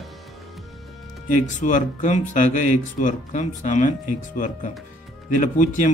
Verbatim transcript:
x வர்க்கம் சக x வர்க்கம் சமன் x வர்க்கம். இதில் பூஜ்ஜியம்